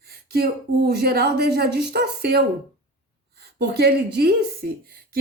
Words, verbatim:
que o Geraldo já distorceu, porque ele disse que